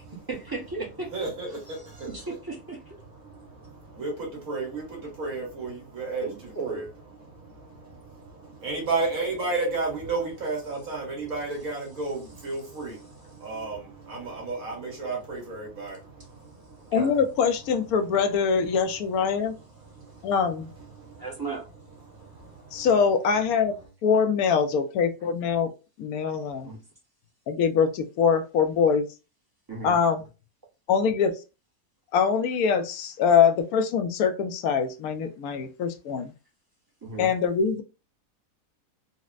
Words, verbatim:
We'll put the prayer. We'll put the prayer for you. We'll add you to the prayer. Anybody, anybody that got, we know we passed our time. Anybody that got to go, feel free. Um, I'm, I'm, I'll make sure I pray for everybody. I have a question for Brother Yashariah. Um, yes, ma'am. So I have four males, okay? Four male, male. Um, I gave birth to four, four boys. Mm-hmm. Um, only this, I only uh, uh, the first one circumcised, my my firstborn, mm-hmm. and the reason